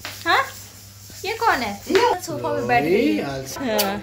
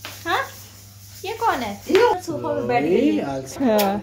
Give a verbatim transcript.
हाँ ये कौन है? सोफा पे बैठ गई है।